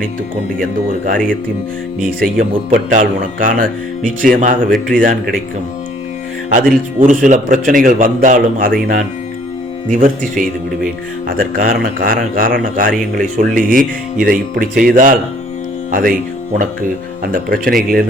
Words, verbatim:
நினைத்துக்கொண்டு எந்த ஒரு காரியத்தையும் நீ செய்ய முற்பட்டால் உனக்கான நிச்சயமாக வெற்றிதான் கிடைக்கும். அதில் ஒரு சில பிரச்சனைகள் வந்தாலும் அதை நான் நிவர்த்தி செய்து விடுவேன். அதற்கான காரண காரண காரியங்களை சொல்லி இதை இப்படி செய்தால் அதை உனக்கு அந்த பிரச்சனைகளில்